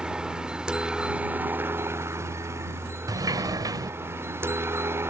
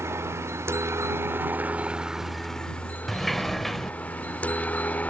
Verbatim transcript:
(no speech)